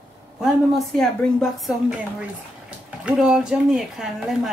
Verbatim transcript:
Why me must say I bring back some memories. Good old Jamaican lemon